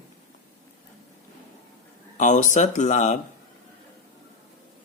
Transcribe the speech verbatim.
औसत लाभ